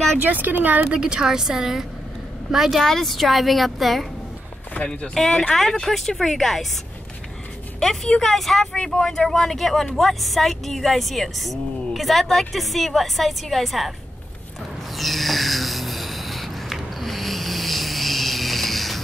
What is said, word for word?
Now just getting out of the Guitar Center. My dad is driving up there. And which, I have which? a question for you guys. If you guys have Reborns or want to get one, what site do you guys use? Because I'd like question. to see what sites you guys have.